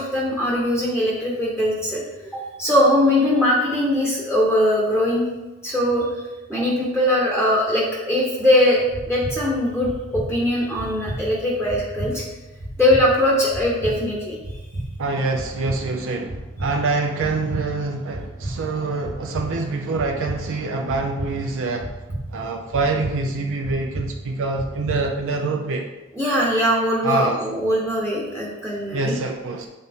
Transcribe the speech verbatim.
of them are using electric vehicles. So maybe marketing is uh, growing. So many people are uh, like, if they get some good opinion on electric vehicles, they will approach it definitely. Ah, yes, yes, you said. And I can, uh, so some days before, I can see a man who is uh, uh, firing his E V vehicles because in the in the roadway. Yeah, yeah, Volvo, Ah, Volvo vehicle, yes, right? of course.